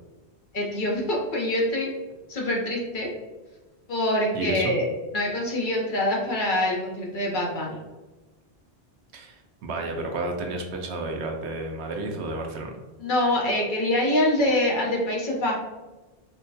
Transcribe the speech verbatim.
Etíope, pues yo estoy súper triste ¿Y eso? porque no he conseguido entradas para el concierto de Bad Bunny. Vaya, pero ¿cuál tenías pensado ir? ¿Al de Madrid o de Barcelona? No, eh, quería ir al de, al de Países Bajos.